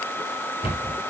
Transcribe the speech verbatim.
(no speech)